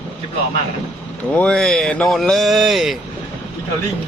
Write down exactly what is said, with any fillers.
คลิปหล่อมากนะโอ้ยนอนเลยอีกลิง